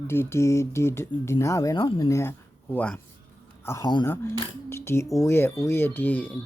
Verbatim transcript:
ဒီဒီဒီဒီနာပဲเนาะနည်းနည်းဟိုဟာအဟောင်းเนาะဒီအိုးရဲ့အိုးရဲ့ဒီ